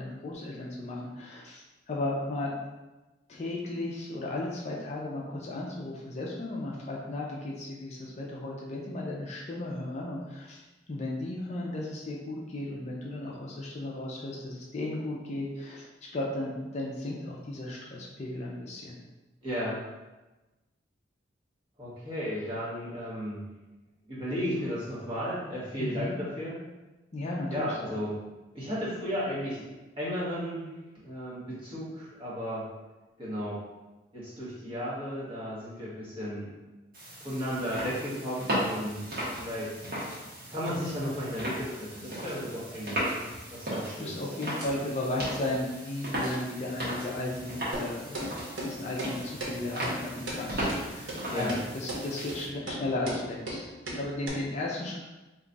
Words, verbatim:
deinen Großeltern zu machen. Aber mal täglich oder alle zwei Tage mal kurz anzurufen, selbst wenn man mal fragt: „Na, wie geht's dir? Wie ist das Wetter heute?“ Wenn die mal deine Stimme hören und und wenn die hören, dass es dir gut geht und wenn du dann auch aus der Stimme raushörst, dass es denen gut geht, ich glaube, dann dann sinkt auch dieser Stresspegel ein bisschen. Ja. Okay, dann, ähm, überlege ich mir das noch mal. Äh, vielen Mhm. Dank dafür. Ja, Ja, natürlich doch. also, ich hatte früher eigentlich engeren, ähm, Bezug, aber genau, jetzt durch die Jahre, da sind wir bisschen voneinander weggekommen und vielleicht kann man sich ja noch mal in der Mitte treffen. Das wäre doch eigentlich das wäre doch Wirst schön. auf jeden Fall überrascht sein, wie dann wieder an diese alten äh, diesen alten Bezug wieder anknüpfen kannst. Ja. Ähm, das das geht schn schneller als du denkst. Aber den den ersten Sch